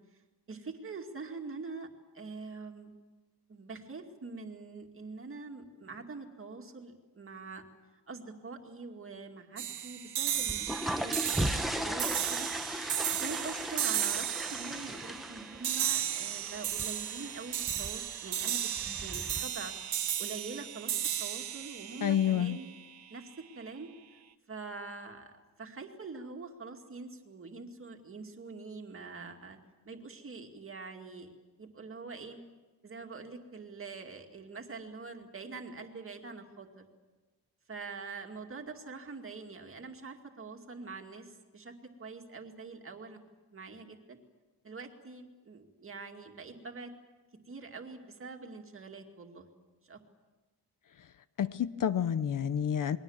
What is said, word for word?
الفكرة نفسها إن أنا آمم، باخاف من إن أنا م عدم التواصل مع أصدقائي ومع عيلتي بسبب الانشغال والتغيُّر وكده، ده يأثّر على علاقتي بيهم لدرجة إن هُم آآ بقوا قليلين أوي في التواصل، يعني أنا بت يعني بالطبع قليلة خلاص في التواصل وهُم أيوه. كمان نفس الكلام، ف فخايفة اللي هو خلاص ينسوا ينسوا ينسوني ما ما يبقوش يعني يبقوا اللي هو إيه، زي ما باقول لِك ال المثل اللي هو البعيد عن القلب بعيد عن الخاطر، فالموضوع ده بصراحة مضايقني أوي، أنا مش عارفة أتواصل مع الناس بشكل كويس أوي زي الأول، أنا كنت اجتماعية جدًا، دلوقتي م يعني بقيت بابعد كتير أوي بسبب الانشغالات والله، مش أكتر. أكيد طبعًا، يعني